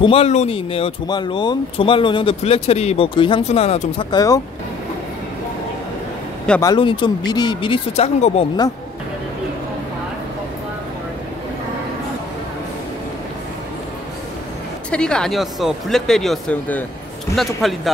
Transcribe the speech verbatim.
조말론이 있네요. 조말론. 조말론 형들 블랙체리 뭐 그 향수나 하나 좀 살까요? 야, 말론이 좀 미리 미리수 작은 거 뭐 없나? 체리가 아니었어. 블랙베리였어 형들. 존나 쪽팔린다.